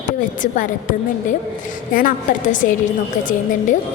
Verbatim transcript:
വെച്ച് പരത്തുന്നുണ്ട്. ഞാൻ അപ്പുറത്തെ സൈഡിൽ നിന്നൊക്കെ ചെയ്യുന്നുണ്ട്.